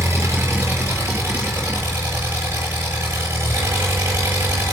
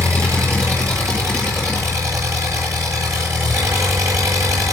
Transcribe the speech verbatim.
(no speech)